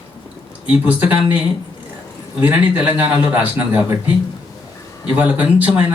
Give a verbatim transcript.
ఈ పుస్తకాన్ని వినని తెలంగాణలో రాసినాను కాబట్టి ఇవాళ కొంచెమైనా